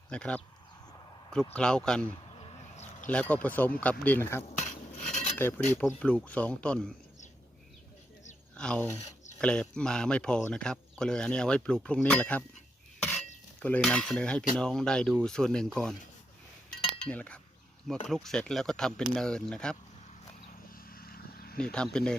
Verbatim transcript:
นะครับคลุกเคล้ากันแล้วก็ผสมกับดินครับแต่พอดีผมปลูกสองต้นเอาเกล็ดมาไม่พอนะครับก็เลยอันนี้เอาไว้ปลูกพรุ่งนี้แหละครับก็เลยนำเสนอให้พี่น้องได้ดูส่วนหนึ่งก่อนนี่แหละครับเมื่อคลุกเสร็จแล้วก็ทำเป็นเนินนะครับนี่ทำเป็นเนิน